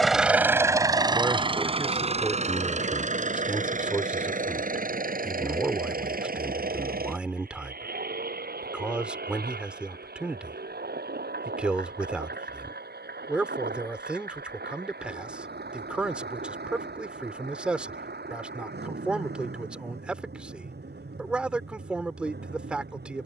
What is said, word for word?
Requires courteous support and nourishment, extensive sources of food, even more widely extended than the lion and tiger, because when he has the opportunity, he kills without eating. Wherefore there are things which will come to pass, the occurrence of which is perfectly free from necessity, perhaps not conformably to its own efficacy, but rather conformably to the faculty of